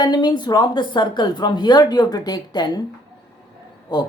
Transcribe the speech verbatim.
ten means from the circle, from here you have to take ten. Okay.